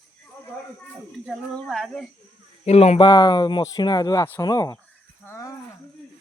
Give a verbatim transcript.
ଏ ଲମ୍ବା ମସିଣା ଯୋଉ ଆସନ